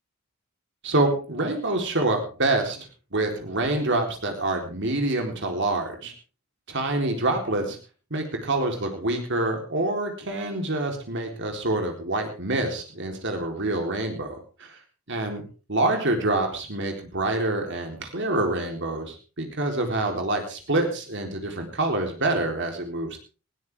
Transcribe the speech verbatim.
So, rainbows show up best with raindrops that are medium to large. Tiny droplets make the colors look weaker or can just make a sort of white mist instead of a real rainbow. And larger drops make brighter and clearer rainbows because of how the light splits into different colors better as it moves.